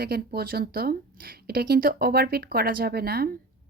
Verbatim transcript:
Second পর্যন্ত। এটা কিন্তু ওভারবিট করা যাবে না।